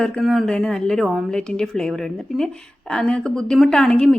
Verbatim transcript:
ചേർക്കുന്നതുകൊണ്ട് തന്നെ നല്ലൊരു ഓംലെറ്റിൻ്റെ ഫ്ലേവർ വരുന്നത്. പിന്നെ നിങ്ങൾക്ക് ബുദ്ധിമുട്ടാണെങ്കിൽ